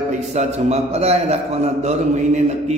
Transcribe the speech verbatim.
પૈસા જમા કરાયા રાખવાના, દર મહિને નક્કી